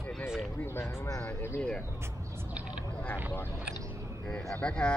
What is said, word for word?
เอมี่วิ่งมาข้างหน้าเอมี่อ่ะอ่านก่อนโอเคอ่ะแบ็คแฮ